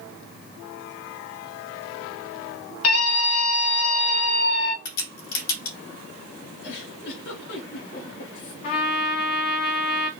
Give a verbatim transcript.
(no speech)